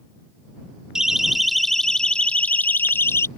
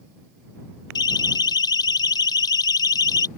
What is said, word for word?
(no speech)